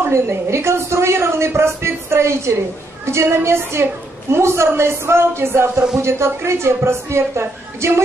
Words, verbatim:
Реконструированный проспект Строителей, где на месте мусорной свалки завтра будет открытие проспекта, где мы